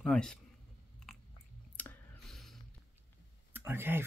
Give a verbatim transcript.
Nice. Okay.